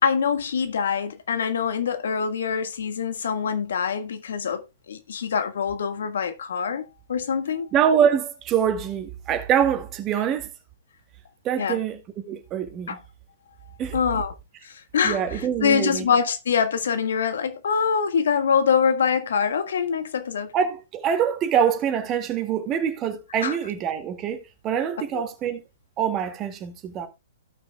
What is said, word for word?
I know he died, and I know in the earlier seasons someone died because of, he got rolled over by a car or something. That was Georgie. I, that one, to be honest, that Yeah. didn't really hurt me. Oh. Yeah, it didn't So really you hurt just me. watched the episode and you were like, "Oh, he got rolled over by a car." Okay, next episode. I, I don't think I was paying attention even maybe because I knew he died, okay, but I don't think I was paying all my attention to that.